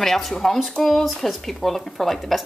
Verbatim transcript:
somebody else who homeschools because people were looking for like the best